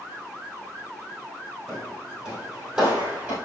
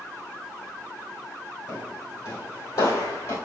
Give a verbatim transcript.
(no speech)